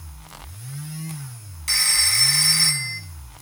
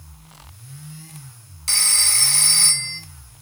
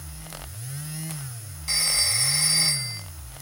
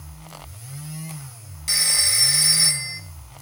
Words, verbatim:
(no speech)